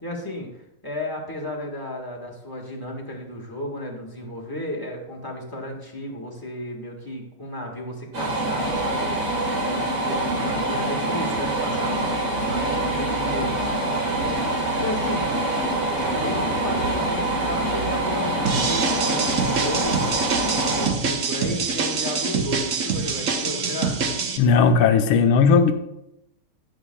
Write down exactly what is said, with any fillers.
E assim, é, apesar da, da, da sua dinâmica ali do jogo, né, do desenvolver, é, contava história antiga, você meio que com o navio você caçava, era interessante passar marinha de boa. E assim, eu não passei muito tempo, eu já vou por aí, tem o Diablo dois, você chegou a jogar esse jogo, será? Não, cara, esse aí eu não joguei.